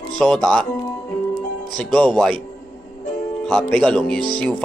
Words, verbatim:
梳打食嗰個胃嚇比較容易消化。